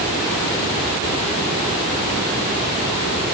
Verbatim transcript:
(no speech)